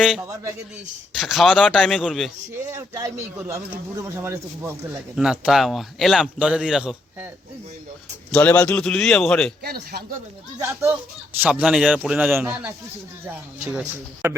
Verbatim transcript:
খাওয়া দাওয়া টাইমে করবে না তা এলাম দরজা দিয়ে রাখো জলে বালতিগুলো তুলে দিয়ে যাবো ঘরে সাবধানে যা পড়ে না যায় না ঠিক আছে।